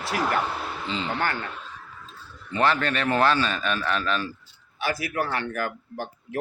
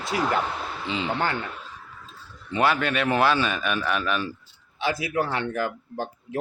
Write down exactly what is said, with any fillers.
ชิงดำประมาณน่ะเมื่อวานเป็นไงเมื่อวานน่ะอันอันอันอาทิตย์วังหันกับบัก